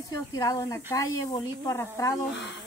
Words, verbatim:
tirado en la calle, bolito arrastrado.